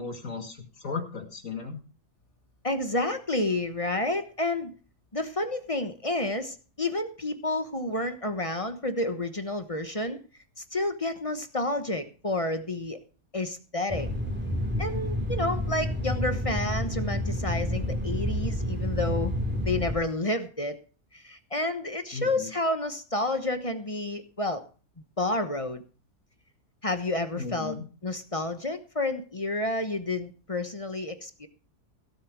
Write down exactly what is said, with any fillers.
emotional s- shortcuts, you know? Exactly, right? And the funny thing is, even people who weren't around for the original version still get nostalgic for the aesthetic. And, you know, like younger fans romanticizing the eighties even though they never lived it. And it shows Mm. how nostalgia can be, well, borrowed. Have you ever felt Mm. nostalgic for an era you didn't personally experience?